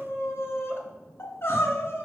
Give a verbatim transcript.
(no speech)